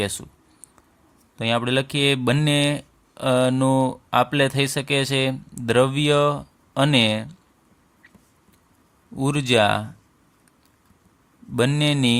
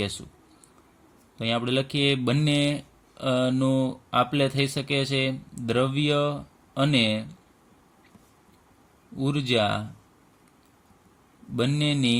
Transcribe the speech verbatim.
લેશું. તો અહીં આપણે લખીએ બંને નો આપલે થઈ શકે છે દ્રવ્ય અને ઉર્જા બંનેની